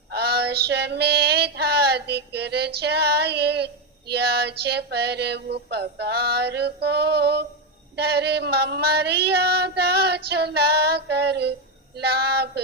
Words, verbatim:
अश्वमेधादिक रचाए, याच पर उपकार को, धर्म मर्यादा चला कर लाभ